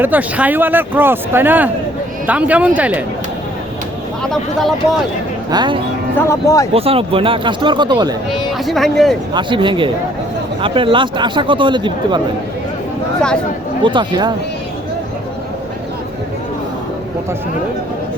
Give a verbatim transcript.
এটা তো শাহিওয়ালের ক্রস, তাই না? দাম কেমন চাইলেন? হ্যাঁ পঁচানব্বই না? কাস্টমার কত বলে? আশি ভেঙে আশি ভেঙে আপনার লাস্ট আশা কত হলে দিতে পারবেন? পঁচাশি। হ্যাঁ পঁচাশি হলে